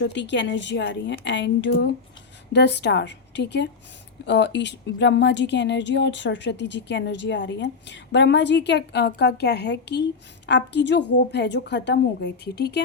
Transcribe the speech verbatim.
सरस्वती की एनर्जी आ रही है एंड द स्टार, ठीक है। ब्रह्मा जी की एनर्जी और सरस्वती जी की एनर्जी आ रही है। ब्रह्मा जी क्या का क्या है कि आपकी जो होप है जो ख़त्म हो गई थी, ठीक है,